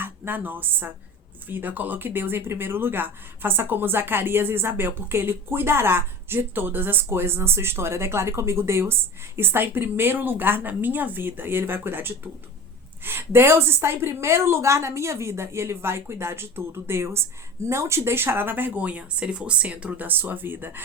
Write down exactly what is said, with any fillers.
na nossa vida. Coloque Deus em primeiro lugar. Faça como Zacarias e Isabel, porque Ele cuidará de todas as coisas na sua história. Declare comigo: Deus está em primeiro lugar na minha vida e Ele vai cuidar de tudo. Deus está em primeiro lugar na minha vida e Ele vai cuidar de tudo. Deus não te deixará na vergonha se Ele for o centro da sua vida.